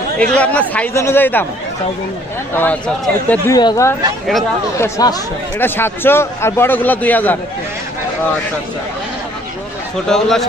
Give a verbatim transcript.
এগুলো আপনার সাইজ অনুযায়ী দাম? আচ্ছা আচ্ছা, এটা দুই হাজার, এটা সাতশো, এটা সাতশো, আর বড়গুলো দুই হাজার। আচ্ছা আচ্ছা, ছোটগুলো